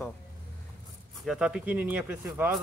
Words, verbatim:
Ó, já tá pequenininha para esse vaso.